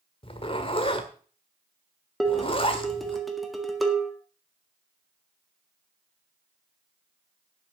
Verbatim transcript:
(no speech)